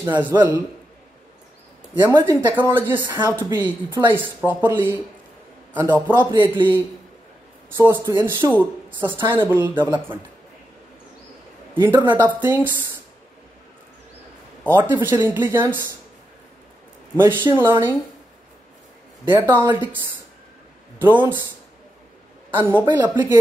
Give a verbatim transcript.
as well, emerging technologies have to be utilized properly and appropriately so as to ensure sustainable development. Internet of Things, artificial intelligence, machine learning, data analytics, drones and mobile applications